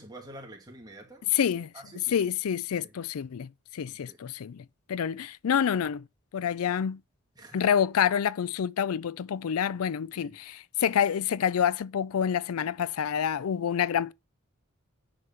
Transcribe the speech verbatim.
¿Se puede hacer la reelección inmediata? Sí, Ah, sí, sí. sí, sí, sí es Ok, posible. Sí, sí es ok. posible. Pero l- no, no, no, no. Por allá revocaron la consulta o el voto popular. Bueno, en fin, se, ca- se cayó hace poco, en la semana pasada, hubo una gran